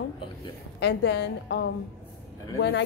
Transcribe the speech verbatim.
Okay. And then um, and when I